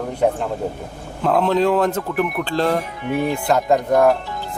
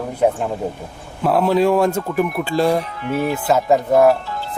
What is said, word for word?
शासनामध्ये होतो. मामा मनोमामांचं कुटुंब कुठलं? मी सातारचा